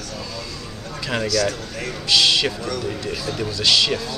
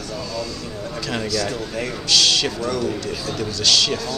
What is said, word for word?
I kind of got shifted. There was a shift.